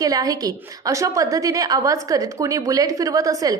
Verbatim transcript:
केले आहे की अशा पद्धतीने आवाज करीत कुणी बुलेट फिरवत असेल